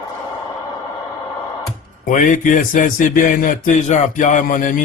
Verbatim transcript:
Oui, Q S L, c'est bien noté, Jean-Pierre, mon ami.